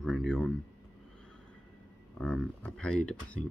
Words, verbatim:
Union. Um, I paid, I think,